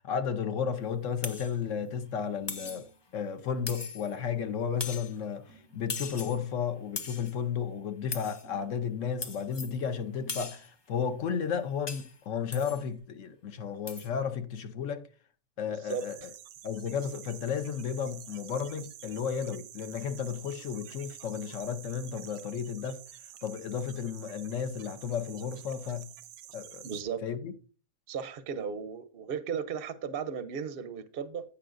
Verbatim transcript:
عدد الغرف لو انت مثلا بتعمل تيست على ال- آه، فندق ولا حاجة، اللي هو مثلا آه، بتشوف الغرفة وبتشوف الفندق وبتضيف ع- أعداد الناس وبعدين بتيجي عشان تدفع. فهو كل ده هو هو مش هيعرف يكت... مش هو هو مش هيعرف يكتشفه لك. آه، آه، بالظبط. آه، آه، الذكاء الاصطناعي. فانت لازم بيبقى مبرمج اللي هو يدوي، لانك انت بتخش وبتشوف طب الاشعارات تمام، طب طريقة الدفع، طب اضافة الم- الناس اللي هتبقى في الغرفة. ف آه، آه، بالظبط. فاهمني؟ صح كده. و- وغير كده وكده حتى بعد ما بينزل ويتطبق،